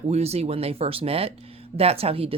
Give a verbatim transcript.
Woozie when they first met. That's how he